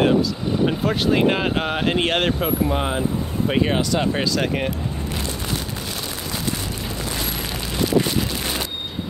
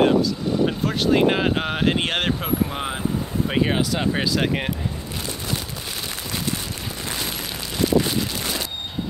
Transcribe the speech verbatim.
Unfortunately not uh, any other Pokemon, but here I'll stop for a second.